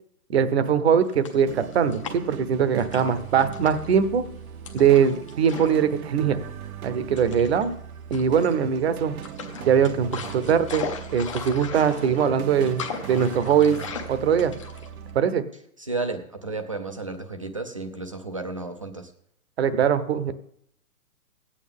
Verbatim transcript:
Y al final fue un hobby que fui descartando, ¿sí? Porque siento que gastaba más, más, más tiempo del tiempo libre que tenía. Así que lo dejé de lado. Y bueno, mi amigazo, ya veo que es un poquito tarde. Este, si gusta, seguimos hablando de, de nuestros hobbies otro día. ¿Te parece? Sí, dale, otro día podemos hablar de jueguitos e incluso jugar uno juntos. Vale, claro.